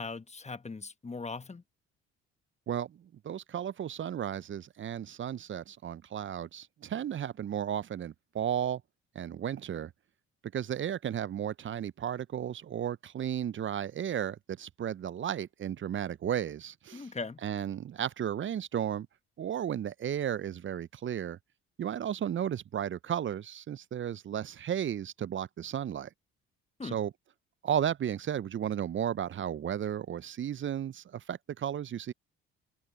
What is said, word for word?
clouds happens more often? Well, those colorful sunrises and sunsets on clouds tend to happen more often in fall and winter because the air can have more tiny particles or clean, dry air that spread the light in dramatic ways. Okay. And after a rainstorm, or when the air is very clear, you might also notice brighter colors since there's less haze to block the sunlight. Hmm. So, all that being said, would you want to know more about how weather or seasons affect the colors you see?